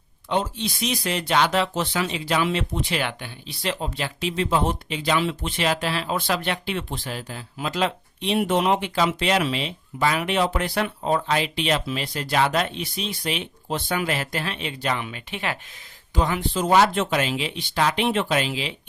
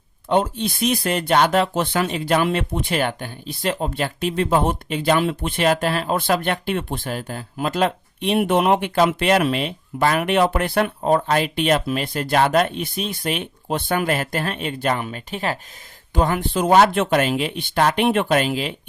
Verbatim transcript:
और इसी से ज़्यादा क्वेश्चन एग्जाम में पूछे जाते हैं। इससे ऑब्जेक्टिव भी बहुत एग्जाम में पूछे जाते हैं और सब्जेक्टिव भी पूछे जाते हैं। मतलब इन दोनों के कंपेयर में बाइनरी ऑपरेशन और आईटीएफ में से ज़्यादा इसी से क्वेश्चन रहते हैं एग्जाम में। ठीक है, तो हम शुरुआत जो करेंगे, स्टार्टिंग जो करेंगे